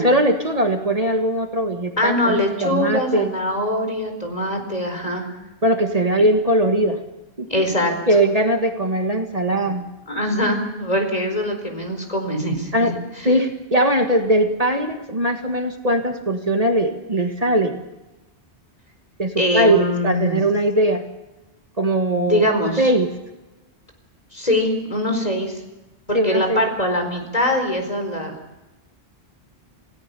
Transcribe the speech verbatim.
¿Solo lechuga o le pone algún otro Ah, vegetal, no, algún lechuga, tomate? zanahoria, tomate, ajá. Bueno, que se vea bien colorida, que Exacto. den ganas de comer la ensalada. Ajá, porque eso es lo que menos comes. Ah, sí, ya bueno, entonces del Pyrex, más o menos cuántas porciones le, le salen de su Pyrex, para Em, tener una idea. Como digamos, seis, sí, unos seis, sí, porque unas la seis. parto a la mitad y esa es la,